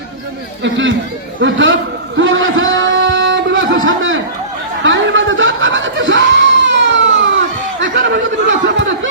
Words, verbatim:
একটি উদ্যোগ তুলে গেছে বিভাগের সামনে বাইরের মধ্যে জন্ম বাজাচ্ছে এখন পর্যন্ত বিভাগের মধ্যে